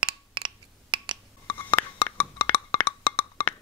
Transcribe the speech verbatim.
(no speech)